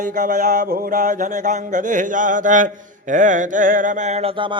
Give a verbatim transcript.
कवया भूरा जनकांगदेह जात एते रमेण तमा